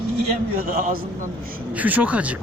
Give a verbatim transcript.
Yiyemiyor da ağzından düşürüyor. Şu çok acık.